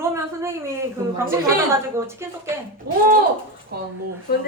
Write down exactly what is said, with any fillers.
그러면 선생님이 그 광고 받아가지고 치킨 쏠게. 오! 광고.